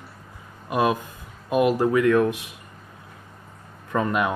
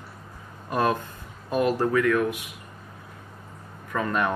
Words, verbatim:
of all the videos from now